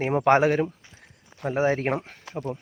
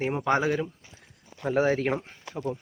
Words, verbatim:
നിയമപാലകരും നല്ലതായിരിക്കണം. അപ്പം